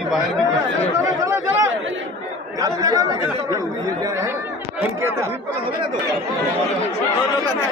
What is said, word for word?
बाहर भी उनके